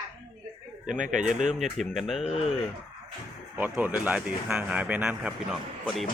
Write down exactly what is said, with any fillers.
ยังไงก็อย่าลืมอย่าถิ่มกันเด้อขอโทษหลายๆที่ห่างหายไปนานครับพี่น้องพอดี